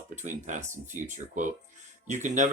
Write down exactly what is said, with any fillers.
between past and future. Quote, "You can never